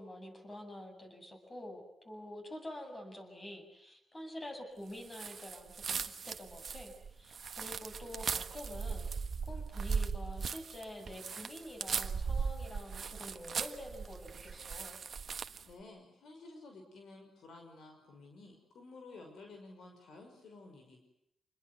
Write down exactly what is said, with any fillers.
많이 불안할 때도 있었고 또 초조한 감정이 현실에서 고민할 때랑 조금 비슷했던 것 같아. 그리고 또 가끔은 꿈 분위기가 실제 내 고민이랑 상황이랑 조금 연결되는 걸 느꼈어. 네, 현실에서 느끼는 불안이나 고민이 꿈으로 연결되는 건 자연스러운 일이.